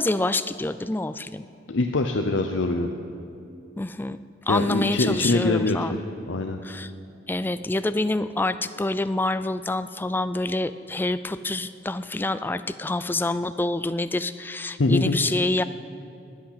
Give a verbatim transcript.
Yavaş gidiyor değil mi o film? İlk başta biraz yoruyor. Hı hı. Yani Anlamaya içe, çalışıyorum falan. Aynen. Evet, ya da benim artık böyle Marvel'dan falan, böyle Harry Potter'dan falan artık hafızam mı doldu nedir? Yeni bir şeye